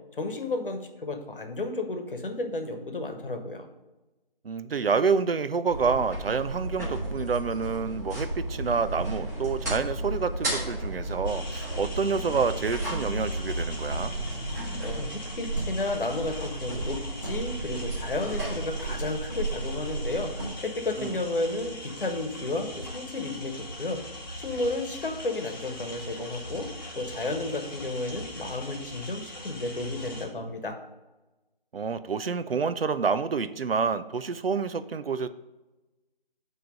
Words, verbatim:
정신건강 지표가 더 안정적으로 개선된다는 연구도 많더라고요. 음, 근데 야외 운동의 효과가 자연 환경 덕분이라면은 뭐 햇빛이나 나무 또 자연의 소리 같은 것들 중에서 어떤 요소가 제일 큰 영향을 주게 되는 거야? 어, 햇빛이나 나무 같은 경우 녹지 그리고 자연의 소리가 가장 크게 작용하는데요. 햇빛 같은 음, 경우에는 비타민 D와 또 생체 리듬에 좋고요. 식물은 시각적인 안정감을 제공하고 또 자연음 같은 경우에는 마음을 진정시키는 데 도움이 된다고 합니다. 어, 도심 공원처럼 나무도 있지만 도시 소음이 섞인 곳에